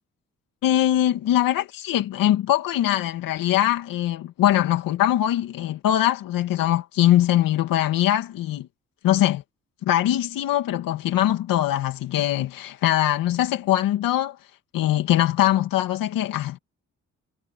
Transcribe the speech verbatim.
Eh, la verdad que sí, en poco y nada, en realidad, eh, bueno, nos juntamos hoy eh, todas, vos sabés que somos quince en mi grupo de amigas y no sé, rarísimo, pero confirmamos todas, así que nada, no sé hace cuánto eh, que no estábamos todas, vos sabés que